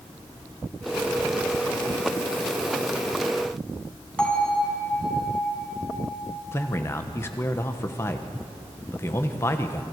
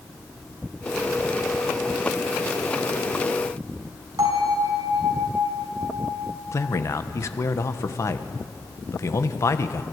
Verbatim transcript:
Clamoring now, he squared off for fight. But the only fight he got